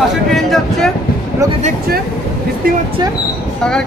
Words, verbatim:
পাশে ট্রেন যাচ্ছে, লোকে দেখছে, বৃষ্টি হচ্ছে।